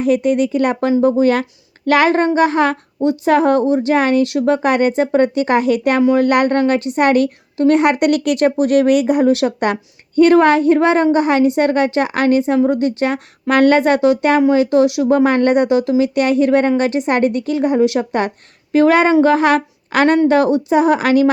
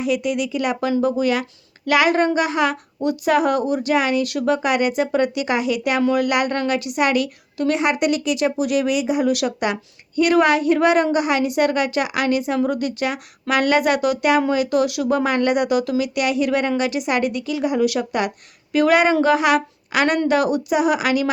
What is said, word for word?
आहे ते देखील आपण बघूया. लाल रंग हा उत्साह, ऊर्जा आणि शुभ कार्याचं प्रतीक आहे. त्यामुळे लाल रंगाची साडी तुम्ही हरतालिकेच्या पूजेवेळी घालू शकता. हिरवा हिरवा रंग हा निसर्गाच्या आणि समृद्धीचा मानला जातो, त्यामुळे तो शुभ मानला जातो. तुम्ही त्या हिरव्या रंगाची साडी देखील घालू शकतात. पिवळा रंग हा आनंद, उत्साह आणि